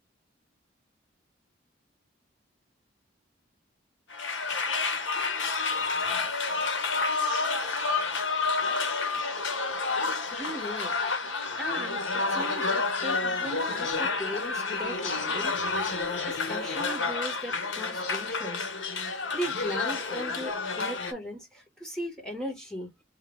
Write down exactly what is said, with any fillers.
Students today, especially those that cause vehicles. They glance into air currents to save energy.